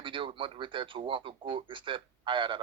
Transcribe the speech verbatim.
video motivated to want to go a step higher than